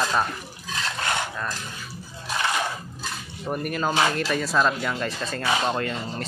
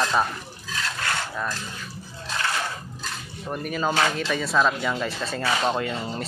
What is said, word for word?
Ata. Yan. So hindi nyo na makikita yung sarap dyan guys, kasi nga po ako yung